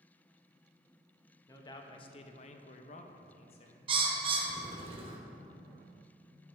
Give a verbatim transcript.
No doubt I stated my inquiry wrong, Dean Sir.